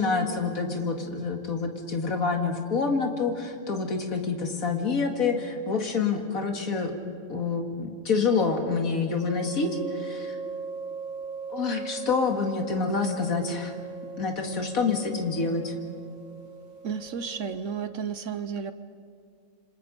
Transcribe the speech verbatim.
Начинаются вот эти вот, то вот эти врывания в комнату, то вот эти какие-то советы. В общем, короче, тяжело мне ее выносить. Ой, что бы мне ты могла сказать на это все? Что мне с этим делать? Ну, слушай, ну это на самом деле